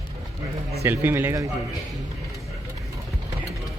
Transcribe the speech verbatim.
Selfie मिलेगा भी।